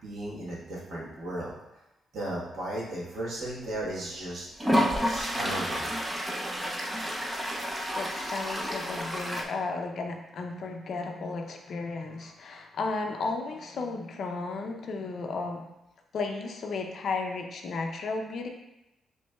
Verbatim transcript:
being in a different world. The biodiversity there is just stunning. That sounds like a very, uh, like an unforgettable experience. I'm always so drawn to um, place with high rich natural beauty.